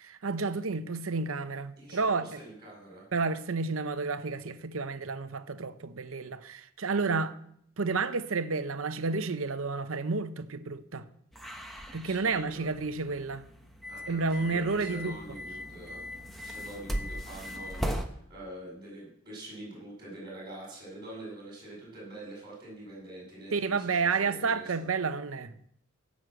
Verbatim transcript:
Ah già, tu tieni il poster in camera, Sì, c'ho il però poster in eh, camera. per la versione cinematografica sì, effettivamente l'hanno fatta troppo bellella. Cioè, allora, poteva anche essere bella, ma la cicatrice gliela dovevano fare molto più brutta, Ah, perché non è sì, una però... cicatrice quella, Ah, però sembra un errore figurati di se ad trucco. Hollywood, se ad Hollywood fanno eh, delle versioni brutte delle ragazze, le donne devono essere tutte belle, forti e indipendenti, né Sì, vabbè, Arya essere Stark è messe. bella, non è.